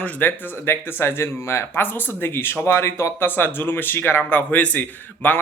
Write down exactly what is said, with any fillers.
মানুষ দেখতে দেখতে চায় যে পাঁচ বছর দেখি সবারই তো অত্যাচার জুলুমের শিকার আমরা হয়েছি। বাংলা